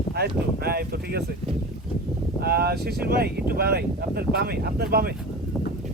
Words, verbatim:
আইতো হ্যাঁ আইতো ঠিক আছে শিশির ভাই একটু বাড়াই আপনার বামে আপনার বামে